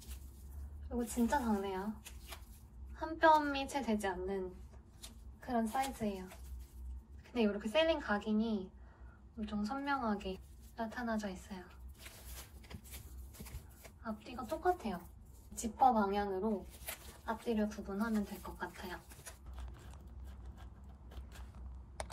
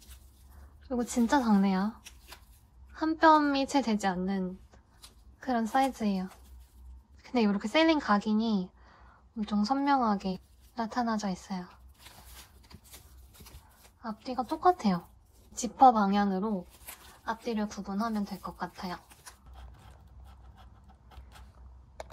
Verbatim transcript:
그리고 진짜 작네요. 한 뼘이 채 되지 않는 그런 사이즈예요. 근데 이렇게 셀링 각인이 엄청 선명하게 나타나져 있어요. 앞뒤가 똑같아요. 지퍼 방향으로 앞뒤를 구분하면 될 것 같아요.